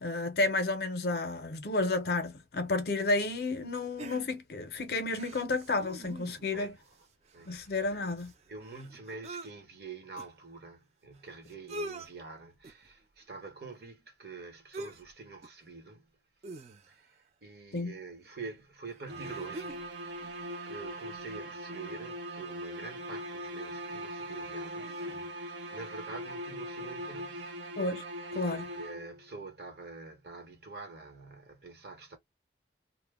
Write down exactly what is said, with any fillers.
eh, até mais ou menos às duas da tarde. A partir daí não, não fiquei, fiquei mesmo incontactável, sem conseguir aceder a nada. Eu, muitos mails que enviei na altura, carreguei em enviar, estava convicto que as pessoas os tinham recebido. E, e foi, foi a partir de hoje que comecei a perceber que uma grande parte dos mails que tinham sido enviados, na verdade, não tinham sido enviados. Pois, claro. E a pessoa estava, estava habituada a, a pensar que estava